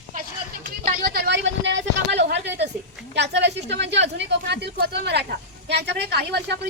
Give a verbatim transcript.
पाचशे वर्षापूर्वी ताली व तलवारी बनवून देण्याचं काम लोहार करीत असे. त्याचं वैशिष्ट्य म्हणजे अजूनही कोकणातील खोत व मराठा यांच्याकडे काही वर्षापूर्वी